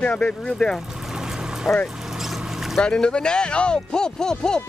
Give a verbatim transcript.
Down, baby, reel down. All right, right into the net. Oh, pull, pull, pull.